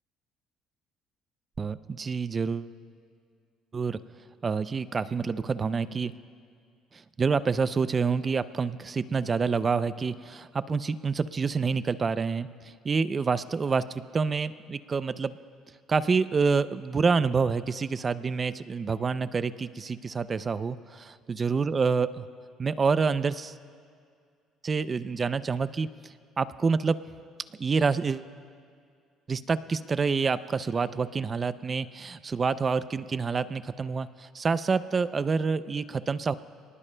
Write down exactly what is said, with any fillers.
अ, जी, ज़रूर। अ, ये काफ़ी मतलब दुखद भावना है कि ज़रूर आप ऐसा सोच रहे हों कि आपका उनसे इतना ज़्यादा लगाव है कि आप उन ची उन सब चीज़ों से नहीं निकल पा रहे हैं। ये वास्त वास्तविकता में एक मतलब काफ़ी अ, बुरा अनुभव है किसी के साथ भी मैं च भगवान ना करे कि किसी के साथ ऐसा हो। तो ज़रूर अ, मैं और अंदर स से अ, जानना चाहूँगा कि आपको मतलब ये रास ए रिश्ता किस तरह ये आपका शुरुआत हुआ? किन हालात में शुरुआत हुआ और किन-किन हालात में ख़त्म हुआ? साथ-साथ अगर ये ख़त्म सा